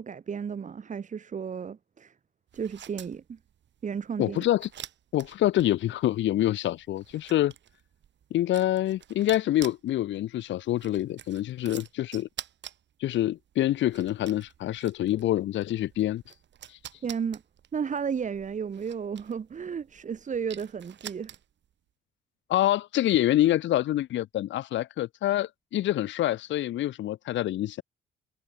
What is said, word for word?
改编的吗？还是说就是电影原创电影？我不知道这，我不知道这有没有有没有小说，就是应该应该是没有没有原著小说之类的，可能就是就是就是编剧可能还能还是屯一波人再继续编。天哪，那他的演员有没有是岁月的痕迹？啊，这个演员你应该知道，就那个本阿弗莱克，他一直很帅，所以没有什么太大的影响。